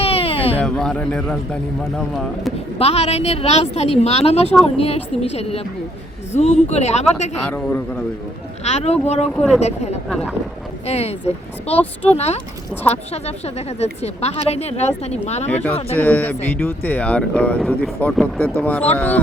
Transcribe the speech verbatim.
বাহারাইনের রাজধানী মানামা বাহারাইনের রাজধানী মানামা শহর নিয়ে আসছি মিশারি রাব্বু জুম করে আবার দেখেন আরো বড় করে দেব আরো বড় করে দেখেন আপনারা এই যে স্পষ্ট না ঝাপসা ঝাপসা দেখা যাচ্ছে বাহারাইনের রাজধানী মানামা শহর এটা হচ্ছে ভিডিওতে আর যদি ফটোতে তোমার